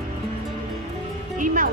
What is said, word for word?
email